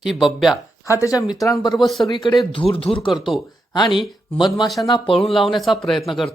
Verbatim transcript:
की बब्ब्या हा त्याच्या मित्रांबरोबर सगळीकडे धूर धूर करतो आणि मधमाशांना पळून लावण्याचा प्रयत्न करतो.